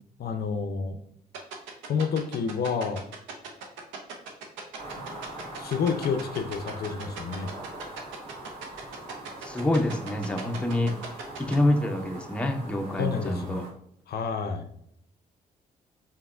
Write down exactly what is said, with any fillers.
あのその時はすごい気をつけて撮影しましたね。すごいですね。じゃあ本当に生き延びてるわけですね、業界もちゃんと。はい。